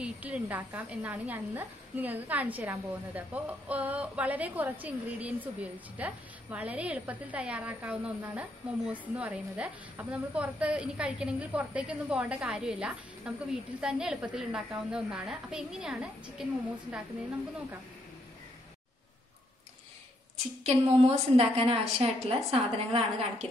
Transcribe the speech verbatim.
വീട്ടിലുണ്ടാക്കാം എന്നാണ് ഞാൻ ഇന്ന് നിങ്ങൾക്ക് കാണിച്ചു തരാൻ പോകുന്നത്. അപ്പോൾ വളരെ കുറച്ച് ഇൻഗ്രീഡിയൻസ് ഉപയോഗിച്ചിട്ട് വളരെ എളുപ്പത്തിൽ തയ്യാറാക്കാവുന്ന ഒന്നാണ് മൊമോസ് എന്ന് പറയുന്നത്. അപ്പൊ നമ്മൾ പുറത്ത് ഇനി കഴിക്കണമെങ്കിൽ പുറത്തേക്കൊന്നും പോകേണ്ട കാര്യമില്ല, നമുക്ക് വീട്ടിൽ തന്നെ എളുപ്പത്തിൽ ഉണ്ടാക്കാവുന്ന ഒന്നാണ്. അപ്പൊ എങ്ങനെയാണ് ചിക്കൻ മൊമോസ് ഉണ്ടാക്കുന്നതെന്ന് നമുക്ക് നോക്കാം. ചിക്കൻ മൊമോസ് ഉണ്ടാക്കാൻ ആവശ്യമായിട്ടുള്ള സാധനങ്ങളാണ് കാണിക്കുന്നത്.